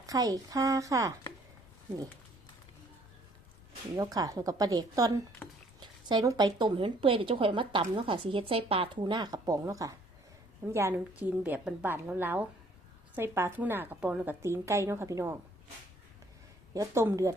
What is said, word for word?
ไข่ข่าค่ะนี่เนาะค่ะแล้วก็ปลาเด็กตอนใส่ลงไปต้มให้มันเปื่อยเดี๋ยวจะค่อยมาตำเนาะค่ะสีเฮ็ดใส่ปลาทูน่ากระป๋องเนาะค่ะน้ำยาขนมจีนแบบบานๆแล้วๆใส่ปลาทูน่ากระป๋องแล้วก็ตีนไก่เนาะค่ะพี่น้องเดี๋ยวต้มเดือด